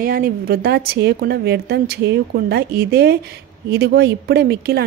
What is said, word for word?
సమయాన్ని వృధా చేయకుండా వ్యర్థం చేయకుండా ఇదే ఇదిగో ఇప్పుడే మిక్కిలి